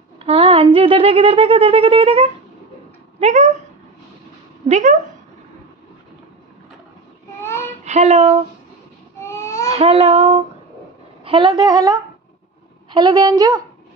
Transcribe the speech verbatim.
हाँ अंजू इधर देख, इधर देखो, इधर देखो, देखो देखो देखो। हेलो हेलो हेलो दे, हेलो हेलो दे अंजू।